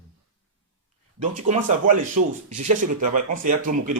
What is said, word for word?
Donc tu commences à voir les choses. Je cherche le travail. On s'est trop moqué de